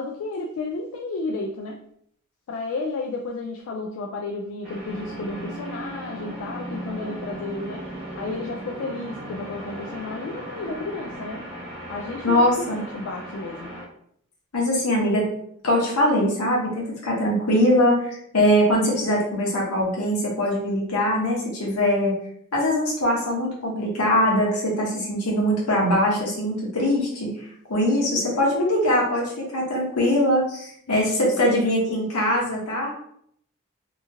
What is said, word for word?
do que ele, porque ele não entende direito, né? Pra ele, aí depois a gente falou que o aparelho vinha, que ele podia escolher um personagem e tal, então ele ia trazer ele, né? Aí ele já ficou feliz, porque vai colocar um personagem e ele é criança, né? A gente Nossa. não gente bate mesmo. Mas assim, amiga, como eu te falei, sabe? Tenta ficar tranquila. É, quando você precisar de conversar com alguém, você pode me ligar, né? Se tiver, às vezes, uma situação muito complicada, que você tá se sentindo muito pra baixo, assim, muito triste com isso, você pode me ligar, pode ficar tranquila. É, se você precisar de vir aqui em casa, tá?